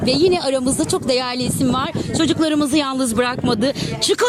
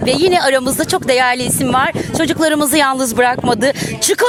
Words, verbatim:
Ve yine aramızda çok değerli isim var. Çocuklarımızı yalnız bırakmadı. Çikolata